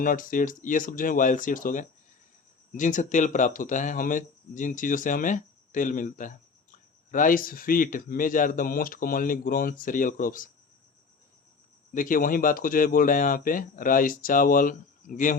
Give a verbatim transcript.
नट seeds, ये सब जो है वाइल्ड सीड्स हो गए जिनसे तेल प्राप्त होता है, हमें जिन चीज़ों से हमें तेल मिलता है। राइस, व्हीट, मेज are the most commonly grown cereal crops. देखिए वही बात को जो है बोल रहे हैं यहाँ पे, राइस, चावल, गेहूँ